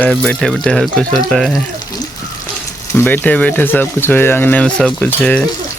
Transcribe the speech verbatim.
बैठे बैठे हर कुछ होता है, बैठे बैठे सब कुछ है, आंगने में सब कुछ है।